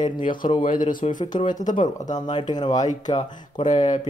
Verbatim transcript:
യഖ്റഉ വയദ്റസു വയഫിക്റു വയതദബ്ബറു അത് നന്നായിട്ട് ഇങ്ങനെ വായിക്കുക, കുറേ